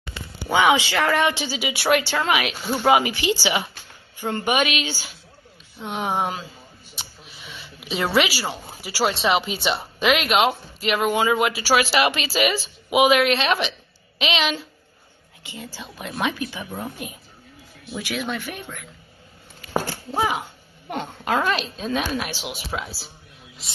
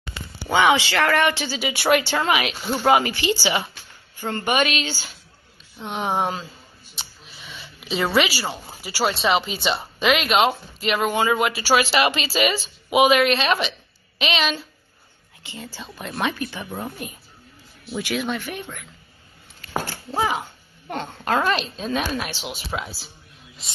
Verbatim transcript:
Wow, shout out to the Detroit Termite who brought me pizza from Buddy's. Um, the original Detroit-style pizza. There you go. If you ever wondered what Detroit-style pizza is, well, there you have it. And I can't tell, but it might be pepperoni, which is my favorite. Wow. Oh, all right. Isn't that a nice little surprise?